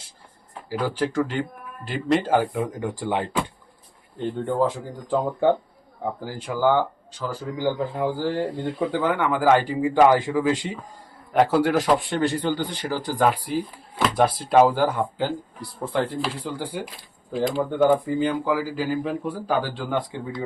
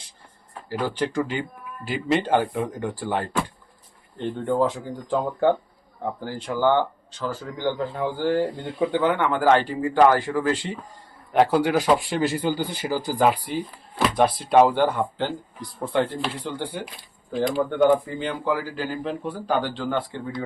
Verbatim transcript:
এটা হচ্ছে একটু ডিপ ডিপ মিড, আর একটা এটা হচ্ছে লাইট। এই দুইটা ওয়াশও কিন্তু চমৎকার। আপনারা ইনশাল্লাহ সরাসরি বিলাল ফ্যাশন হাউসে ভিজিট করতে পারেন। আমাদের আইটেম কিন্তু আড়াইশোরও বেশি। এখন যেটা সবচেয়ে বেশি চলতেছে সেটা হচ্ছে jersey jersey trouser, half pant, sports item বেশি চলতেছে। তো এর মধ্যে যারা প্রিমিয়াম কোয়ালিটির ডেনিম প্যান্ট খোঁজেন তাদের জন্য আজকের ভিডিও।